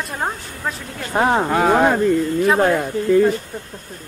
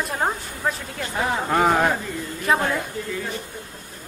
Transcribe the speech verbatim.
चलो शिल्पा शेट्टी के क्या बोले